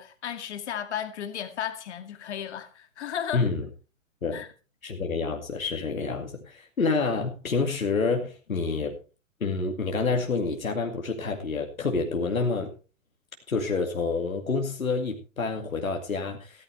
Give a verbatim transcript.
按时下班，准点发钱就可以了。嗯，对，是这个样子，是这个样子。那平时你，嗯，你刚才说你加班不是特别特别多，那么就是从公司一般回到家，